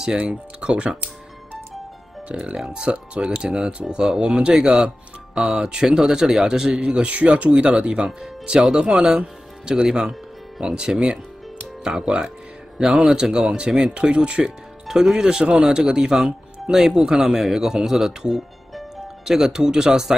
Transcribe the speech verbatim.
先扣上这两侧，做一个简单的组合。我们这个呃拳头在这里啊，这是一个需要注意到的地方。脚的话呢，这个地方往前面打过来，然后呢整个往前面推出去。推出去的时候呢，这个地方内部看到没有，有一个红色的凸，这个凸就是要塞